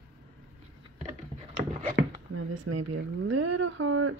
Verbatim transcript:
Now this may be a little hard